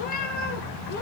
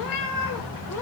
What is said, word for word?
(no speech)